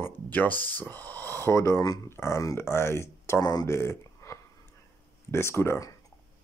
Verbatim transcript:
just hold on and I turn on the the scooter.